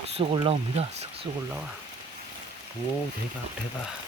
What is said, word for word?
쑥쑥 올라옵니다. 쑥쑥 올라와. 오, 대박, 대박.